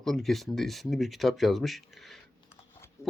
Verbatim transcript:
Ülkesinde isimli bir kitap yazmış.